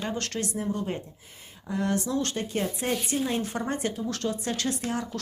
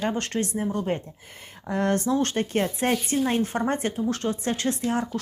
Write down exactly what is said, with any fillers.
Треба щось з ним робити. Знову ж таки, це цінна інформація, тому що це чистий аркуш